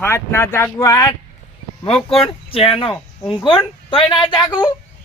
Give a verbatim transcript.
હાથ ના જાગવું હાથ મુકુણ ચેનો ઊંઘુણ તોય ના જાગવું